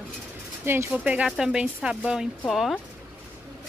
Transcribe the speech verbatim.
Gente, vou pegar também sabão em pó.